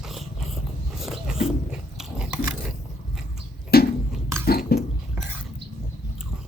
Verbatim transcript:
(no speech)